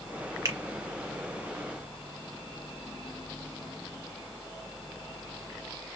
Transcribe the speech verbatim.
(no speech)